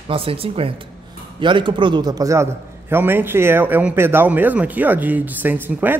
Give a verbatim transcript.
cento e cinquenta. E olha aqui o produto, rapaziada. Realmente é, é um pedal mesmo aqui, ó, de, de cento e cinquenta.